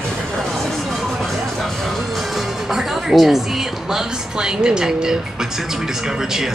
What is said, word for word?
Our daughter Jessie loves playing detective. But since we discovered she has